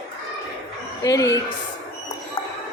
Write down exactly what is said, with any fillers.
Eriks.